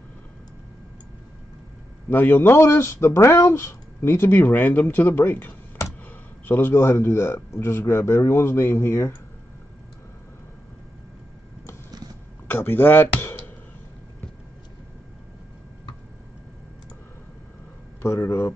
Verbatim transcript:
Now you'll notice the Browns need to be random to the break. So let's go ahead and do that. Just grab everyone's name here. Copy that. Put it up